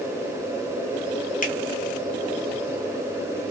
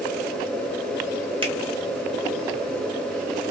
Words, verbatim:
(no speech)